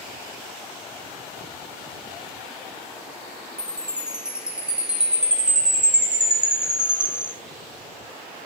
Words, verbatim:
(no speech)